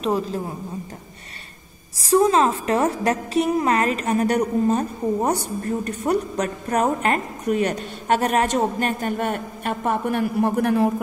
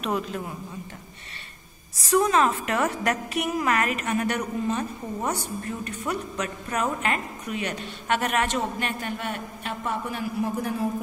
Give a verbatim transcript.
ತೋದ್ಲು ಅಂತ. Soon after, the king married another woman who was beautiful but proud and cruel. ಆಗ ರಾಜ ಒಬ್ಬನೇ ಆಗ್ತಾನಲ್ವಾ, ಆ ಪಾಪು ನನ್ನ ಮಗುನ ನೋಡ್ಕೊಂಡು